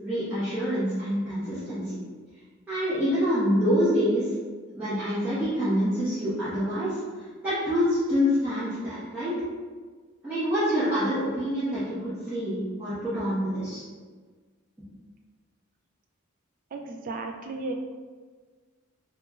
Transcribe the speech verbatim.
reassurance, and consistency. And even on those days when anxiety convinces you otherwise, the truth still stands there, right? I mean, what's your other opinion that you could say or put on to this? Exactly.